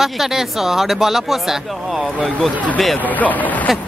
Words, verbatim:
Fattar det så, har det bollat på sig? Ja, det har gått bättre då.